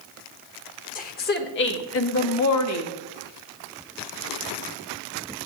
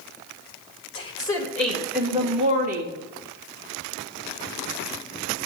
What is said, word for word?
Takes him eight in the morning